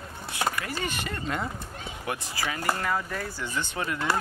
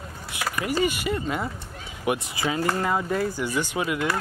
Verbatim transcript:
Crazy shit, man. What's trending nowadays? Is this what it is?